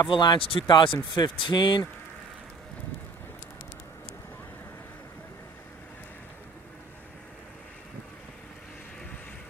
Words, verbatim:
Avalanche two thousand fifteen.